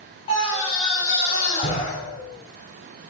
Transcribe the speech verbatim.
(no speech)